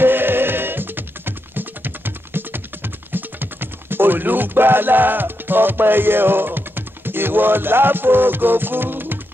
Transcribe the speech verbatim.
Olùgbàlà ọpẹ́ yẹ ọ́, ìwọ la fògo fún.